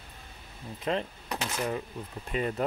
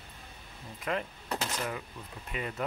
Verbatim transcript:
Okay, and so we've prepared that.